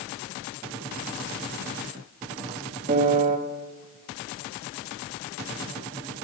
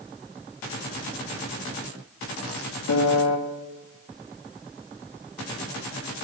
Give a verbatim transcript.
(no speech)